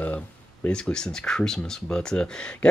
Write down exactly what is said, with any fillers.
uh, basically since Christmas. But uh, guys,